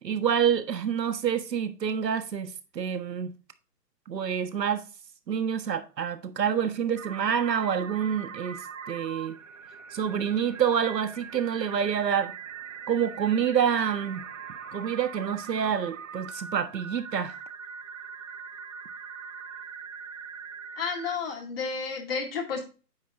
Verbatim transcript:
Igual, no sé si tengas, este, mm, pues, más niños a a tu cargo el fin de semana o algún, este, sobrinito o algo así que no le vaya a dar como comida, mm, comida que no sea el pues, su papillita. Ah, no, de de hecho, pues